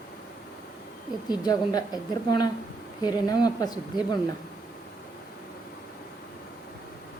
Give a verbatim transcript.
ਇਹ ਤੀਜਾ ਕੁੰਡਾ ਇੱਧਰ ਪਾਉਣਾ, ਫਿਰ ਇਹਨਾਂ ਨੂੰ ਆਪਾਂ ਸਿੱਧੇ ਬੁਣਨਾ।